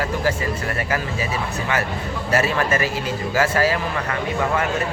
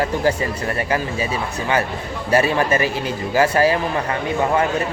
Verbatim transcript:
tugas yang diselesaikan menjadi maksimal. Dari materi ini juga saya memahami bahwa algoritma